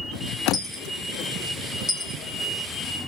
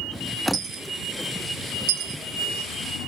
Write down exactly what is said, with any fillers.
(no speech)